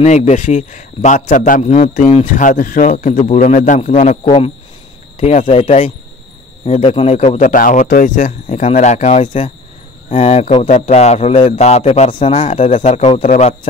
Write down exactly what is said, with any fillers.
অনেক বেশি, বাচ্চার দাম কিন্তু তিন সাড়ে তিনশো, কিন্তু বুড়ানের দাম কিন্তু অনেক কম। ঠিক আছে, এটাই দেখুন এই কবুতরটা আহত হয়েছে, এখানে রাখা হয়েছে। কবুতরটা আসলে দাঁড়াতে পারছে না, এটা রেসার কবুতরের বাচ্চা।